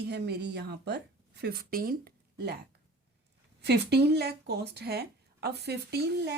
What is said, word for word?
है मेरी यहाँ पर fifteen lakh. Fifteen lakh cost है। अब फिफ्टीन लाख